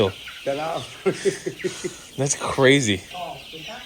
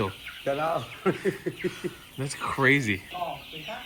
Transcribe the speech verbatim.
That's crazy.